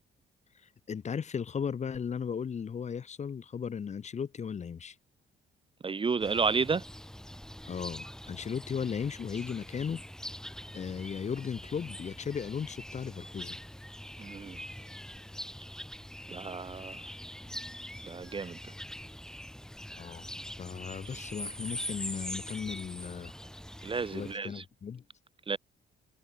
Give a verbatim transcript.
انت عارف الخبر بقى اللي انا بقول اللي هو هيحصل، خبر ان انشيلوتي هو اللي هيمشي. ايوه ده قالوا عليه ده. اه، انشيلوتي هو اللي هيمشي وهيجي مكانه آه يا يورجن كلوب يا تشابي الونسو بتاع ليفركوزن. مم. ده ده جامد ده. اه، فبس بقى احنا ممكن نكمل آه، لازم دلوقتي تاني لازم. لازم.